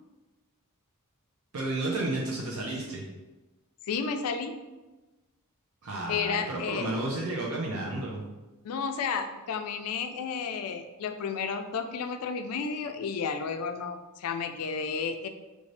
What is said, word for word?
Pero ¿y dónde terminaste? O sea, te saliste. Sí, me salí. Ay, Era, pero por lo eh, menos se llegó caminando. no, o sea, caminé eh, los primeros dos kilómetros y medio y ya luego no, o sea, me quedé